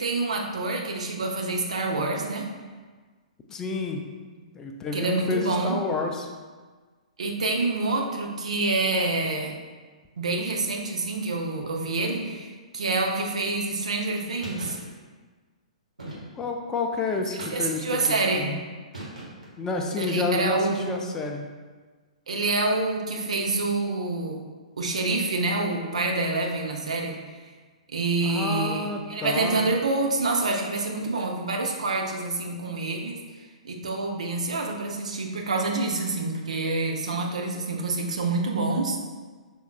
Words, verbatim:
Tem um ator que ele chegou a fazer Star Wars, né? Sim. Ele teve que ele é muito fez bom. Star Wars. E tem um outro que é bem recente, assim, que eu, eu vi ele, que é o que fez Stranger Things. Qual, qual que é esse? Você assistiu a série? Não, sim, ele já, já assisti o... a série. Ele é o que fez o, o xerife, né? O pai da Eleven na série. E ah, ele tá. vai ter Thunderbolts. Nossa, eu acho que vai ser muito bom. Eu vi vários cortes, assim, com eles. E tô bem ansiosa pra assistir por causa disso, assim. Porque são atores, assim, que eu sei que são muito bons.